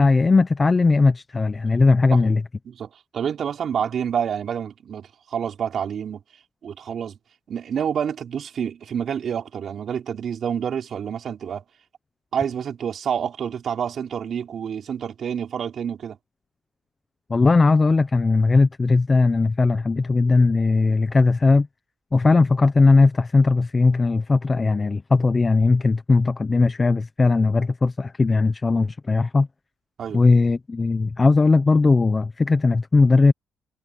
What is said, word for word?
يا اما تتعلم يا اما تشتغل، يعني لازم حاجه من صح. الاثنين. بالظبط. طب انت مثلا بعدين بقى، يعني بعد ما ما تخلص بقى تعليم وتخلص، ن- ناوي بقى ان انت تدوس في في مجال ايه اكتر؟ يعني مجال التدريس ده مدرس، ولا مثلا تبقى عايز مثلا توسعه اكتر وتفتح بقى سنتر ليك وسنتر تاني وفرع تاني وكده؟ والله انا عاوز اقول لك ان مجال التدريس ده يعني انا فعلا حبيته جدا ل- لكذا سبب. وفعلا فكرت ان انا افتح سنتر، بس يمكن الفتره يعني الخطوه دي يعني يمكن تكون متقدمه شويه، بس فعلا لو جات لي فرصه اكيد يعني ان شاء الله مش هضيعها. ايوه. وعاوز اقول لك برضو فكره انك تكون مدرس